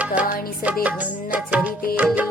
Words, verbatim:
ಕಾಣಿಸದೆ ಹೊನ್ನ ಚರಿತೆಯಲ್ಲಿ